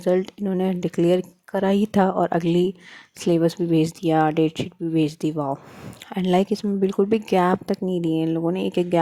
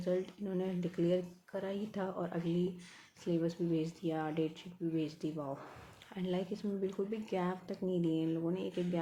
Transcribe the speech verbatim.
Result इन्होंने declare करा ही था और अगली सिलेबस भी भेज दिया, डेट शीट भी भेज दी। वाओ। एंड लाइक इसमें बिल्कुल भी गैप तक नहीं दिए इन लोगों ने, एक एक गैप